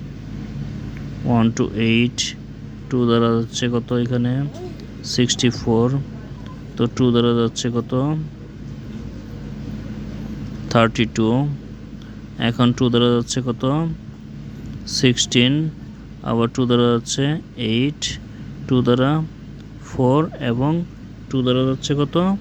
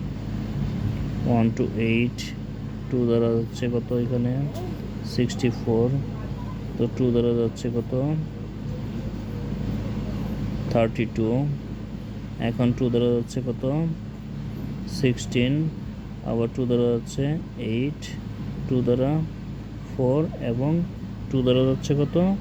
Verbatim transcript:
one two eight, two দ্বারা যাচ্ছে কত এখানে সিক্সটি ফোর, তো টু দ্বারা যাচ্ছে কত থার্টি টু, এখন টু দ্বারা যাচ্ছে কত সিক্সটিন, আবার টু দ্বারা যাচ্ছে এইট, টু দ্বারা ফোর এবং টু দ্বারা যাচ্ছে কত